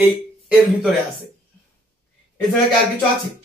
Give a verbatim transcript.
এই এর ভিতরে আছে। এছাড়া কি আর কিছু আছে?